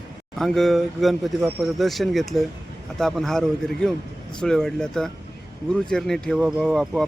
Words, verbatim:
अंग गणपती बाप्पाचं दर्शन घेतलं. आता आपण हार वगैरे घेऊन सुळेवाडीला आता गुरुचरणी ठेवा भाऊ आपोआप